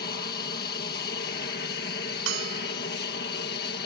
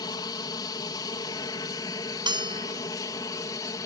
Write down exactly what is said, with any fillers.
(no speech)